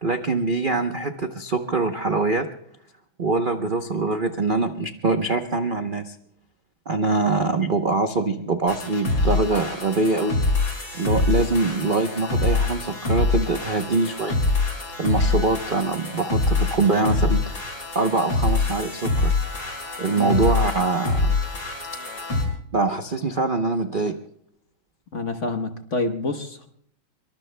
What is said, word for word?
لكن بيجي عند حتة السكر والحلويات وأقولك بتوصل لدرجة إن أنا مش مش عارف أتعامل مع الناس. أنا ببقى عصبي ببقى عصبي بدرجة غبية أوي، اللي هو لازم لغاية ما آخد أي حاجة مسكرة تبدأ تهديني شوية. المشروبات أنا بحط في الكوباية مثلا أربع أو خمس معالق سكر. الموضوع آه، بقى محسسني فعلا إن أنا متضايق. انا فاهمك. طيب بص،